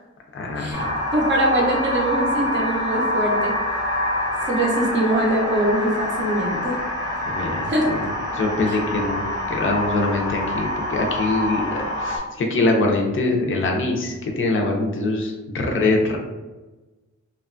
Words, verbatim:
Y para Mayo tenemos un sistema muy fuerte. Se resistimos al alcohol muy fácilmente. Mira, yo pensé que, que lo hagamos solamente aquí, porque aquí, es que aquí el aguardiente, el anís que tiene el aguardiente, eso es re,